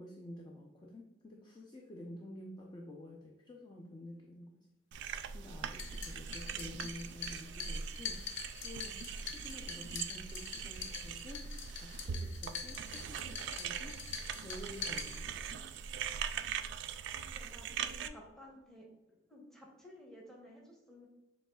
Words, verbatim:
먹을 수 있는 데가 많거든? 근데 굳이 그 냉동김밥을 먹어야 될 필요성을 못 느끼는 거지. 근데 아직도 되게 그렇게 냉동김밥을 인기가 있고 또 튀김에 내가 괜찮게 시간이 되고 밥솥이 되고 튀김이 되고 매일 아빠한테 잡채를 예전에 해줬었는데